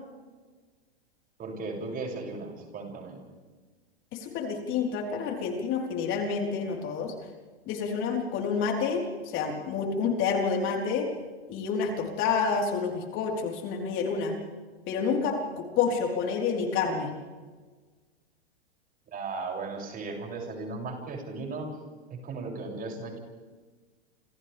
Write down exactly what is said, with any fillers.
¿Por qué? ¿Tú qué desayunas? Cuéntame. Es súper distinto. Acá en argentinos generalmente, no todos, desayunamos con un mate, o sea, mu- un termo de mate y unas tostadas, unos bizcochos, una media luna, pero nunca co- pollo, ponele, ni carne. Ah, bueno, sí, es un desayuno más que desayuno, es como lo que vendría a ser aquí.